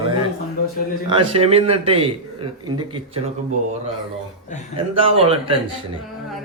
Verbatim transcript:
ആ ഷെമി എന്നിട്ടേ എന്റെ കിച്ചണൊക്കെ ബോറാണോ എന്താ ഓളെ ടെൻഷന്